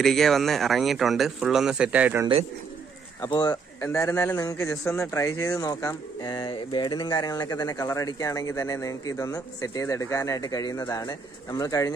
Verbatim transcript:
തിരികെ വന്ന് ഇറങ്ങിയിട്ടുണ്ട്, ഫുള്ളൊന്ന് സെറ്റ് ആയിട്ടുണ്ട്. അപ്പോൾ എന്തായിരുന്നാലും നിങ്ങൾക്ക് ജസ്റ്റ് ഒന്ന് ട്രൈ ചെയ്ത് നോക്കാം. ബേഡിനും കാര്യങ്ങളിലൊക്കെ തന്നെ കളർ അടിക്കുകയാണെങ്കിൽ തന്നെ നിങ്ങൾക്ക് ഇതൊന്ന് സെറ്റ് ചെയ്തെടുക്കാനായിട്ട് കഴിയുന്നതാണ്. നമ്മൾ കഴിഞ്ഞ